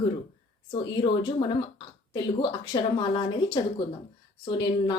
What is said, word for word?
గురు. So ఈరోజు మనం తెలుగు అక్షరమాల అనేది చదువుకుందాం. సో నేను నా